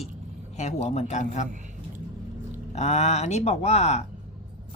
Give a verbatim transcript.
แห่หัวเหมือนกันครับอ่าอันนี้บอกว่า